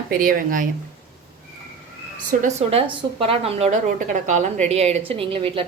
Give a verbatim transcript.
பெரிய வெங்காயம். சுட சுட சூப்பராக நம்மளோட ரோட்டு கடை காளான் ரெடி ஆகிடுச்சு. நீங்களும் வீட்டில்